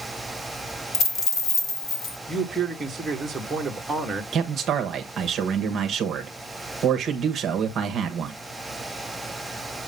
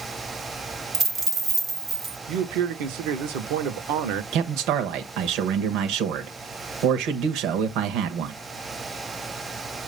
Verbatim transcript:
You appear to consider this a point of honor. Captain Starlight, I surrender my sword. Or should do so if I had one.